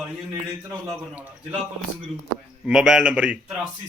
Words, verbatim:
ਨੇੜੇ ਧਨੌਲਾ ਬਰਨਾਲਾ, ਜ਼ਿਲ੍ਹਾ ਆਪਾਂ ਨੂੰ ਸੰਗਰੂਰ ਪੈਂਦਾ। ਮੋਬਾਈਲ ਨੰਬਰ ਜੀ ਤਰਾਸੀ